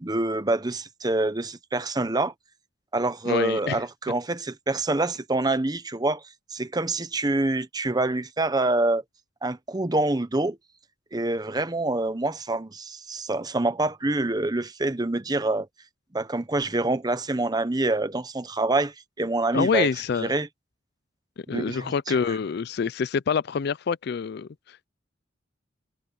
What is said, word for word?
de, bah, de cette, heu, de cette personne-là. Alors, Oui. heu, alors qu'en fait, cette personne-là, c'est ton ami, tu vois? C'est comme si tu tu vas lui faire, heu, un coup dans le dos et vraiment, heu, moi, ça me ça ça m'a pas plu le le fait de me dire, heu, bah, comme quoi je vais remplacer mon ami, heu, dans son travail et mon Ah ami va ouais, être ça viré. heu, je crois que c'est c'est c'est pas la première fois que